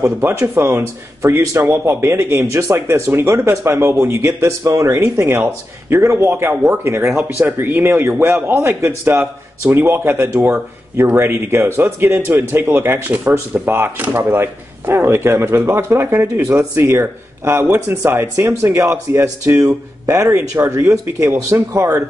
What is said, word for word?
with a bunch of phones for use in our One Paw Bandit game just like this. So when you go to Best Buy Mobile and you get this phone or anything else, you're going to walk out working. They're going to help you set up your email, your web, all that good stuff. So when you walk out that door, you're ready to go. So let's get into it and take a look actually first at the box. You're probably like, I don't really care that much about the box, but I kind of do. So let's see here. Uh, what's inside? Samsung Galaxy S two, battery and charger, U S B cable, SIM card,